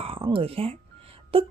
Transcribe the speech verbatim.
bỏ người khác, tức